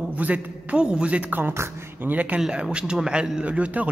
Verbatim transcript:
Vous êtes pour ou vous êtes contre? يعني إلا كان واش نتوما مع l'auteur